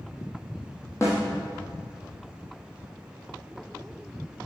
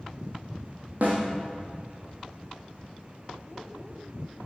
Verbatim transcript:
(no speech)